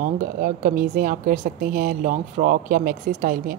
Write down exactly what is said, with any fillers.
Long कमीज़ें आप कर सकते हैं, लॉन्ग फ्रॉक या मैक्सी स्टाइल में।